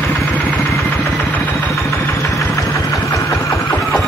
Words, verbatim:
(no speech)